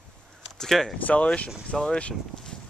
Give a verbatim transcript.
It's okay. Acceleration, acceleration.